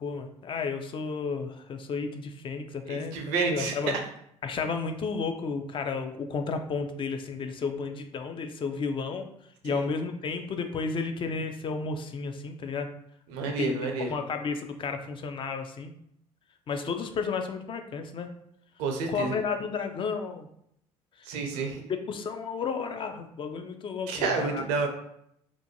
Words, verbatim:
Pô, ah, eu sou, eu sou Ike de Fênix, até, Este tipo, eu vende. achava, achava muito louco o cara, o contraponto dele, assim, dele ser o bandidão, dele ser o vilão, e ao Sim, mesmo tempo depois ele querer ser o mocinho, assim, tá ligado? Não maneiro, entender como a maneiro. cabeça do cara funcionava, assim. Mas todos os personagens são muito marcantes, né? Com certeza. Cólera do Dragão, Sim, sim. Execução Aurora, bagulho muito louco, velho, do Cara, muito da nada. hora.